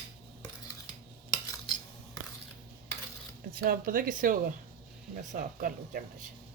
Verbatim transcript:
अच्छा, अब पता किससे होगा, मैं साफ कर लूँ चम्मच।